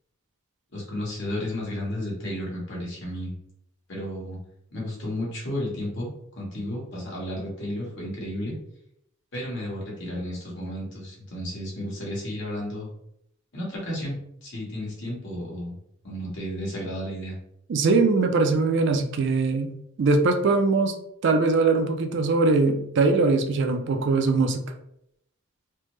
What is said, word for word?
los conocedores más grandes de Taylor, me pareció a mí. Pero me gustó mucho el tiempo contigo, pas- hablar de Taylor, fue increíble, pero me debo retirar en estos momentos. Entonces me gustaría seguir hablando en otra ocasión, si tienes tiempo o, o no te desagrada la idea. Sí, me parece muy bien, así que después podemos tal vez hablar un poquito sobre Taylor y escuchar un poco de su música.